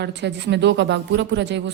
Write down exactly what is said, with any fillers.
है जिसमें दो का भाग पूरा पूरा चाहिए वो